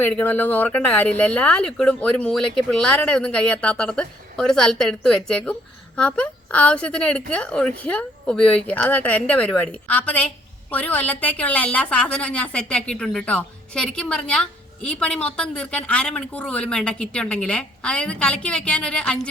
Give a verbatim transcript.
മേടിക്കണമല്ലോ എന്ന് ഓർക്കേണ്ട കാര്യമില്ല. എല്ലാ ലിക്വിഡും ഒരു മൂലയ്ക്ക് പിള്ളേരുടെ ഒന്നും കൈ എത്താത്തടത്ത് ഒരു സ്ഥലത്ത് എടുത്ത് വെച്ചേക്കും. അപ്പം ആവശ്യത്തിന് എടുക്കുക, ഒഴിക്കുക, ഉപയോഗിക്കുക. അതാട്ടോ എൻ്റെ പരിപാടി. അപ്പതേ ഒരു കൊല്ലത്തേക്കുള്ള എല്ലാ സാധനവും ഞാൻ സെറ്റ് ആക്കിയിട്ടുണ്ട് കേട്ടോ. ശരിക്കും പറഞ്ഞാൽ ഈ പണി മൊത്തം തീർക്കാൻ അരമണിക്കൂർ പോലും വേണ്ട കിറ്റ് ഉണ്ടെങ്കിലേ. അതായത് കലക്കി വെക്കാൻ ഒരു അഞ്ച്